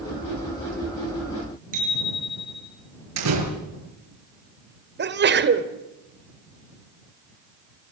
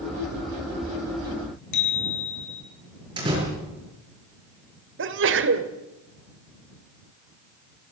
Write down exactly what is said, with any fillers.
(no speech)